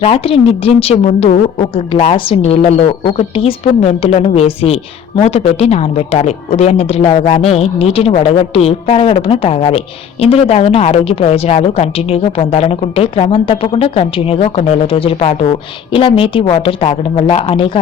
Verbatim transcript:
రాత్రి నిద్రించే ముందు ఒక గ్లాసు నీళ్లలో ఒక టీ స్పూన్ మెంతులను వేసి మూత పెట్టి నానబెట్టాలి. ఉదయం నిద్రలేవగానే నీటిని వడగట్టి పరగడుపున తాగాలి. ఇందులో దాగిన ఆరోగ్య ప్రయోజనాలు కంటిన్యూగా పొందాలనుకుంటే క్రమం తప్పకుండా కంటిన్యూగా ఒక నెల రోజుల పాటు ఇలా మేతి వాటర్ తాగడం వల్ల అనేక